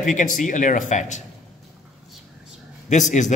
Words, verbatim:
we can see a layer of fat. This is the